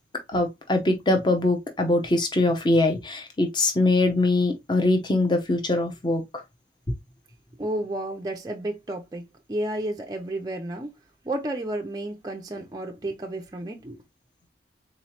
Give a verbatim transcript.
uh, I picked up a book about history of A I. It's made me rethink the future of work. Oh wow, that's a big topic. A I is everywhere now. What are your main concern or takeaway from it?